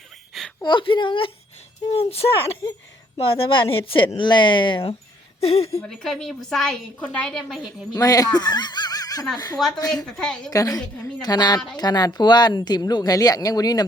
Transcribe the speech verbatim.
โอ้พี่น้องเอ้ยนี่มันสะบ่ตะบ้านเฮ็ดเสร็จแล้วบ่ได้เคยมีผู้ชายคนใดได้มาเฮ็ดให้มีน้ำตาขนาดผัวตัวเองแท้ๆยังบ่ได้เฮ็ดให้มีน้ำตาขนาดขนาดผัวถิ่มลูกให้เลี้ยงยังบ่มีน้ำ